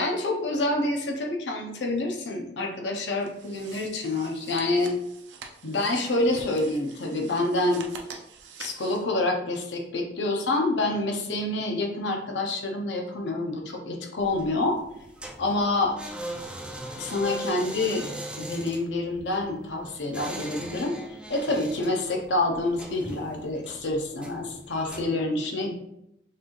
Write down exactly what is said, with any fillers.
Yani çok özel değilse tabii ki anlatabilirsin. Arkadaşlar bugünler için var. Yani ben şöyle söyleyeyim tabii, benden psikolog olarak destek bekliyorsan ben mesleğimi yakın arkadaşlarımla yapamıyorum. Bu çok etik olmuyor. Ama sana kendi deneyimlerimden tavsiyeler verebilirim. E tabii ki meslekte aldığımız bilgiler de ister istemez tavsiyelerin içine